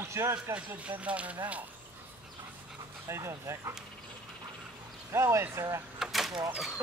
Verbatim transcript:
Sure, it's got a good bend on her now. How you doing, Nick? Go away, Sarah. Good girl.